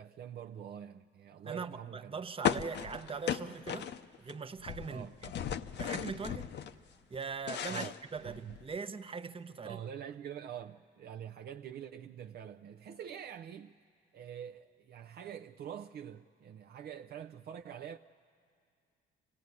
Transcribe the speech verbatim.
افلام برضو اه يعني, يعني الله انا ما يرحمه كان. بقدرش عليا يعدي عليا شهر كده غير ما اشوف حاجه من اه فيلم متولي يا انا اه ببقى بيه لازم حاجه فهمته اه تعرض. لا العيد ميلاد اه يعني حاجات جميله جدا فعلا, يعني تحس ان هي يعني ايه آه، يعني حاجه تراث كده, يعني حاجه فعلا تتفرج عليها